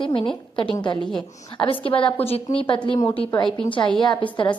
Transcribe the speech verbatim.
से मैंने कटिंग कर ली है। अब इसके बाद आपको जितनी पतली मोटी पाइपिंग चाहिए आप इस तरह